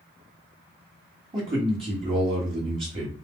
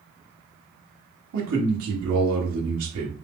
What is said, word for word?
Why couldn't he keep it all out of the newspaper?